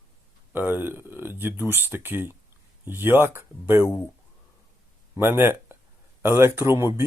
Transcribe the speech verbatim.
дідусь такий, як БУ? Мене електромобіль